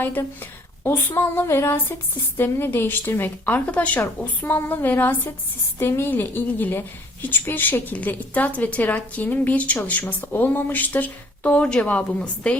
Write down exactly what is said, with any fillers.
Osmanlı veraset sistemini değiştirmek. Arkadaşlar, Osmanlı veraset sistemi ile ilgili hiçbir şekilde İttihat ve Terakki'nin bir çalışması olmamıştır. Doğru cevabımız değil.